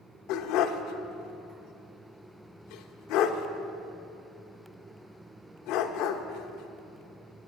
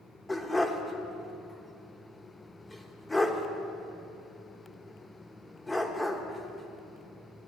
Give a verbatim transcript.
(no speech)